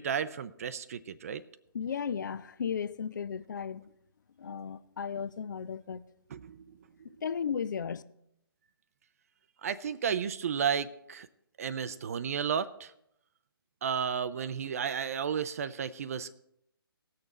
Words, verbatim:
Retired from Test cricket, right? Yeah, yeah, he recently retired. Uh, I also heard of it. Tell me who is yours. I think I used to like M S Dhoni a lot. Uh, when he, I, I always felt like he was